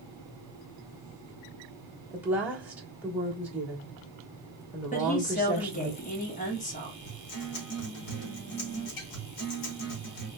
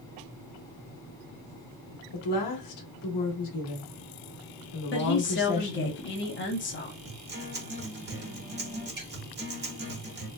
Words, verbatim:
At last, the word was given. And the but long he seldom gave any unsought.